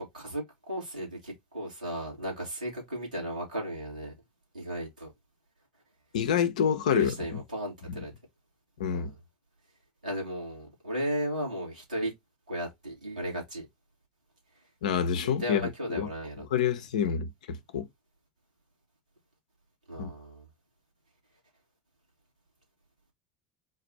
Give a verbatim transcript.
家族構成で結構さ、なんか性格みたいなの分かるんやね、意外と。意外と分かるよね。今パーンって当てられて。うん。うん、いやでも、俺はもう一人っ子やって言われがち。ああ、でしょ？で、兄弟おらんやろ。分かりやすいもん、結構。ああ。